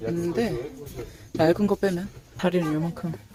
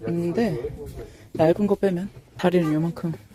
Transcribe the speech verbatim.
있는데 얇은 거 빼면 다리는 요만큼